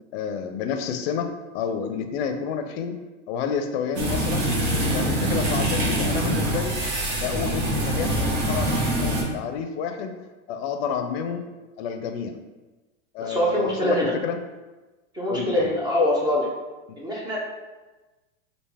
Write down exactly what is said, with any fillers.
بنفس السمه او الاثنين هيكونوا ناجحين او هل يستويان مثلا؟ الفكره صعبه. انا بالنسبه لي بقول نجاح تعريف واحد اقدر اعممه على الجميع. بس هو في مشكله هنا، في مشكله هنا اه واصله لي ان احنا